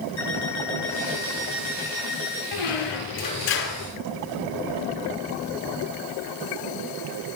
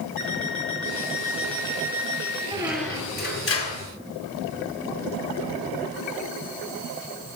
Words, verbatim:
(no speech)